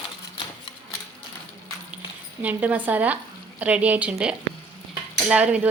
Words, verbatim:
ഞണ്ട് മസാല റെഡി ആയിട്ടുണ്ട്. എല്ലാവരും ഇത്